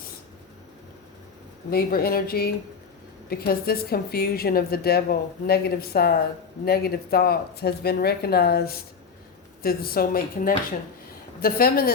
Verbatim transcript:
Libra energy, because this confusion of the devil, negative side, negative thoughts, has been recognized through the soulmate connection. The feminine